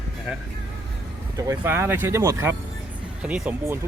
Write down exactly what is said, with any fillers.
นะฮะกระจกไฟฟ้าอะไรใช้ได้หมดครับคันนี้สมบูรณ์